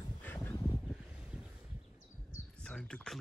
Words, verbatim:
Time to clean.